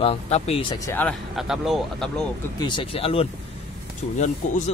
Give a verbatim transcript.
Vâng, tapi sạch sẽ này, à, tablo, à, tablo cực kỳ sạch sẽ luôn. Chủ nhân cũ giữ